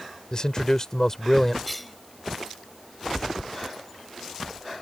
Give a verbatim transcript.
This introduced the most brilliant